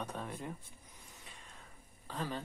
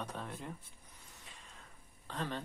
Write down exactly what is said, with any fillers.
hata veriyor. Hemen